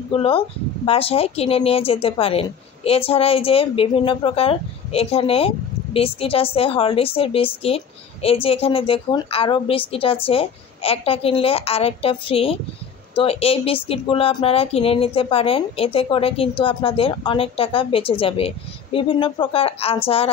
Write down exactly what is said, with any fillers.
গুলো বাসায় কিনে নিয়ে যেতে পারেন। এছাড়া এই যে বিভিন্ন প্রকার এখানে বিস্কিট আছে, হরলিক্সের বিস্কিট। এই যে এখানে দেখুন আরও বিস্কিট আছে, একটা কিনলে আরেকটা ফ্রি। তো এই বিস্কিটগুলো আপনারা কিনে নিতে পারেন, এতে করে কিন্তু আপনাদের অনেক টাকা বেঁচে যাবে। বিভিন্ন প্রকার আচার